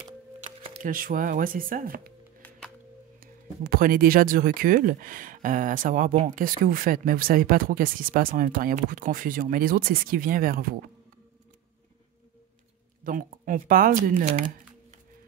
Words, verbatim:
Quel choix? Ouais, c'est ça. Vous prenez déjà du recul, euh, à savoir, bon, qu'est-ce que vous faites? Mais vous ne savez pas trop qu'est-ce qui se passe en même temps. Il y a beaucoup de confusion. Mais les autres, c'est ce qui vient vers vous. Donc, on parle d'une